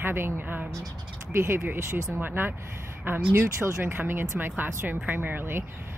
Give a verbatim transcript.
having um, behavior issues and whatnot. Um, new children coming into my classroom primarily.